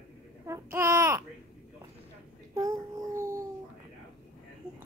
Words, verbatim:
Okay.